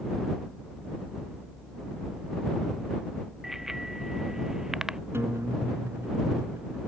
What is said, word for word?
(no speech)